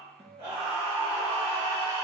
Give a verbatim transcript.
(no speech)